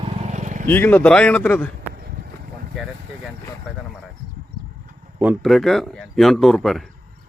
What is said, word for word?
ಈಗಿಂದ ದರ ಏನತ್ತಿರದು? ಒಂದು ಕ್ಯಾರೆಟ್ಗೆ ಎಂಟುನೂರು ರೂಪಾಯಿ ಮರ. ಒಂದು ಟ್ರೇಗೆ ಎಂಟುನೂರು ರೂಪಾಯಿ ರೀ.